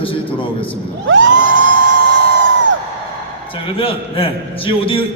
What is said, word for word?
다시 돌아오겠습니다. 자, 그러면 네. 지금 어디